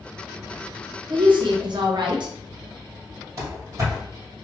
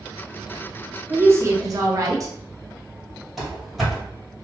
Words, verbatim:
Will you see if it's all right?